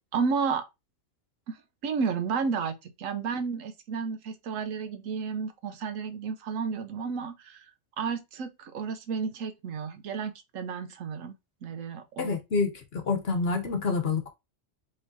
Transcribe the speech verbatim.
Ama bilmiyorum ben de artık. Yani ben eskiden festivallere gideyim, konserlere gideyim falan diyordum ama artık orası beni çekmiyor. Gelen kitleden sanırım. Nedeni o. Evet, büyük ortamlar değil mi? Kalabalık.